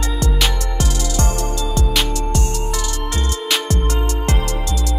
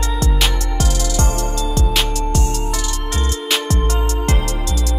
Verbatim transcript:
(no speech)